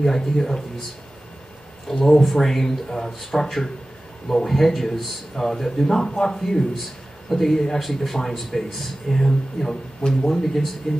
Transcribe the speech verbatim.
The idea of these low-framed, uh, structured low hedges uh, that do not block views, but they actually define space. And you know, when one begins to